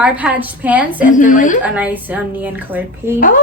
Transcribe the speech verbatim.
Our patch pants, and mm-hmm. they're like a nice uh, neon colored pink. Oh.